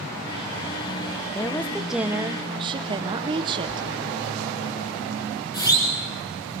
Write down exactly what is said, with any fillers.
There was the dinner. She could not reach it.